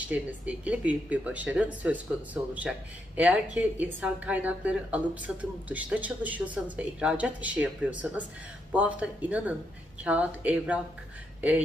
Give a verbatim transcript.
işlerinizle ilgili büyük bir başarı söz konusu olacak. Eğer ki insan kaynakları, alım satım, dışta çalışıyorsanız ve ihracat işi yapıyorsanız bu hafta inanın kağıt, evrak,